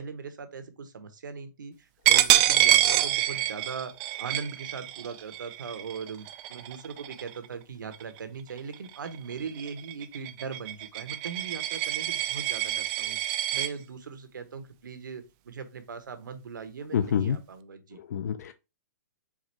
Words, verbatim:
पहले मेरे साथ ऐसी कुछ समस्या नहीं थी और मैं अपनी यात्रा को बहुत ज़्यादा आनंद के साथ पूरा करता था और मैं दूसरों को भी कहता था कि यात्रा करनी चाहिए। लेकिन आज मेरे लिए ही एक डर बन चुका है। मैं कहीं भी यात्रा करने से बहुत ज़्यादा डरता हूँ। मैं दूसरों से कहता हूँ कि प्लीज़ मुझे अपने पास आप मत बुलाइए, मैं हुँ, नहीं आ हुँ। पाऊँगा। जी। हुँ, हुँ।